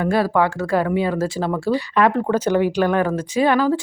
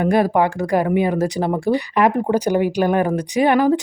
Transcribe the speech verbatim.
அங்கே அது பார்க்குறதுக்கு அருமையாக இருந்துச்சு. நமக்கு ஆப்பிள் கூட சில வீட்டிலலாம் இருந்துச்சு. ஆனால் வந்து